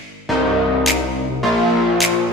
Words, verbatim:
(no speech)